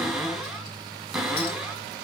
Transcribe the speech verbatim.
(no speech)